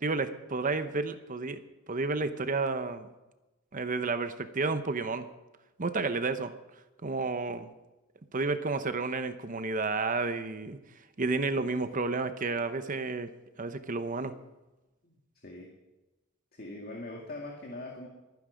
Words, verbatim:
Digo, les podréis ver, podí- podéis ver la historia eh, desde la perspectiva de un Pokémon. Me gusta caleta eso. Como podéis ver cómo se reúnen en comunidad y, y tienen los mismos problemas que a veces, a veces que los humanos. Sí, sí, igual me gusta más que nada